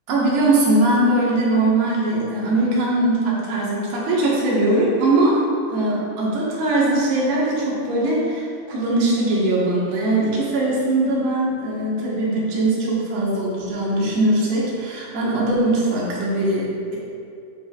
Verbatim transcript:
A, biliyor musun ben böyle normalde, eee, Amerikan mutfak tarzı mutfakları çok seviyorum ama, eee, ada tarzı şeyler de çok böyle kullanışlı geliyor bana. Yani ikisi arasında ben, eee, tabii bütçemiz çok fazla olacağını düşünürsek ben ada mutfakları